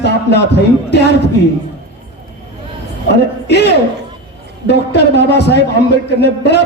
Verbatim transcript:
સ્થાપના થઈ ત્યારથી અને એ ડોક્ટર બાબા સાહેબ આંબેડકરને બરાબર